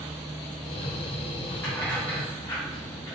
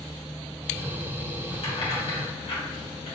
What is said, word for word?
(no speech)